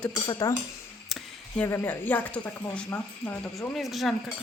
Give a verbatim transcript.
typu feta. Nie wiem jak to tak można, no ale dobrze, u mnie jest grzanka.